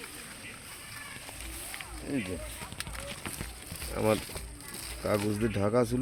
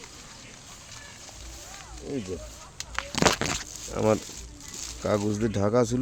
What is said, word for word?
এই যে আমার কাগজ দিয়ে ঢাকা ছিল।